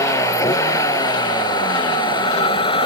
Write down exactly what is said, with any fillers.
(no speech)